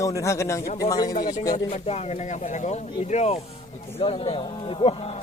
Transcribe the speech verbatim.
Undun hang kenang jip timang lagi juga. Di madang kenang yang lago. Idro. Idro lang tayo.